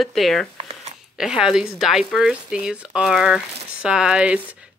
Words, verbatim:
There, I have these diapers. These are size